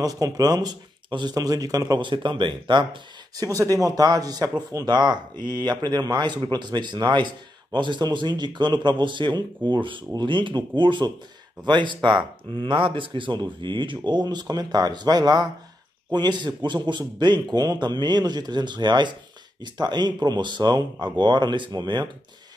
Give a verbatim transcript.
nós compramos, nós estamos indicando para você também, tá? Se você tem vontade de se aprofundar e aprender mais sobre plantas medicinais, nós estamos indicando para você um curso. O link do curso vai estar na descrição do vídeo ou nos comentários. Vai lá, conheça esse curso, é um curso bem em conta, menos de trezentos reais, está em promoção agora, nesse momento.